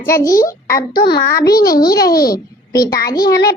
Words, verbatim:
चाचा जी अब तो माँ भी नहीं रहे, पिताजी हमें